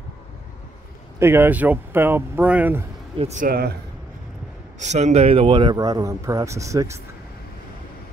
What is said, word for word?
Hey guys, your pal Brian. It's uh, Sunday the whatever, I don't know, perhaps the sixth.